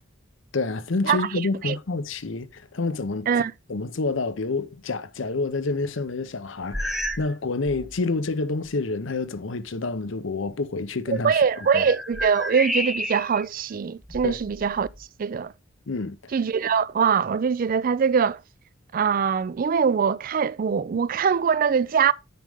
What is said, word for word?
对啊，但其他实我就很也可以，好奇，他们怎么怎嗯，怎么做到？比如假假如我在这边生了一个小孩儿，那国内记录这个东西的人，他又怎么会知道呢？如果我不回去跟他我也我说的话，也觉得，我也觉得比较好奇，真的对，是比较好奇这个。嗯就觉得哇，我就觉得他这个，啊、因为我看我我看过那个家。